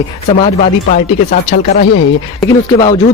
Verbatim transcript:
Samajwadi party के साथ छल कर रहे हैं, लेकिन उसके बावजूद